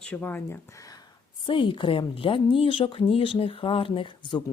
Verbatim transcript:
харчування. Це і крем для ніжок, ніжних, гарних, зубних.